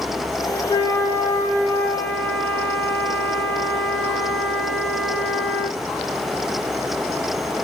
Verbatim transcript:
(no speech)